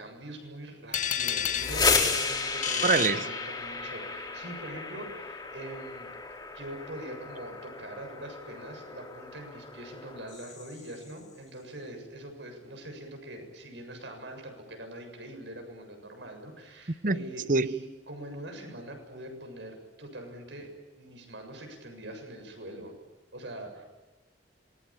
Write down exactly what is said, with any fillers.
cambios muy rápidos. Órale. Sí, por ejemplo, eh, yo podía como tocar a duras penas la punta de mis pies sin doblar las rodillas, ¿no? Entonces, eso pues, no sé, siento que si bien no estaba mal, tampoco era nada increíble, era como lo normal, ¿no? Eh, Sí. y como en una semana pude poner totalmente mis manos extendidas en el suelo. O sea,